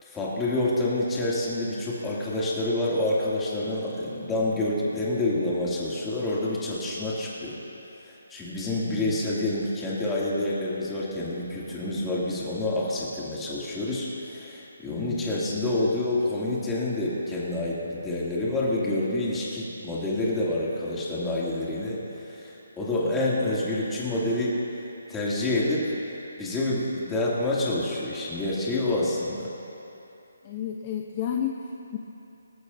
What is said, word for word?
farklı bir ortamın içerisinde birçok arkadaşları var. O arkadaşlarından gördüklerini de uygulamaya çalışıyorlar. Orada bir çatışma çıkıyor. Çünkü bizim bireysel diyelim ki kendi aile değerlerimiz var, kendi bir kültürümüz var. Biz onu aksettirmeye çalışıyoruz. E onun içerisinde olduğu o komünitenin de kendine ait bir değerleri var ve gördüğü ilişki modelleri de var arkadaşların aileleriyle. O da en özgürlükçü modeli tercih edip bize dayatmaya çalışıyor. İşin gerçeği o aslında. Evet, evet. Yani